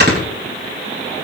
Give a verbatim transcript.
(no speech)